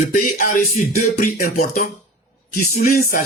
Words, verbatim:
Le pays a reçu deux prix importants qui soulignent sa